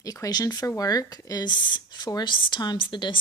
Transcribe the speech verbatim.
equation for work is force times the distance